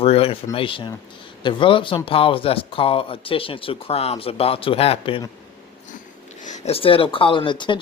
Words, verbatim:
real information. Develop some powers that call attention to crimes about to happen instead of calling attention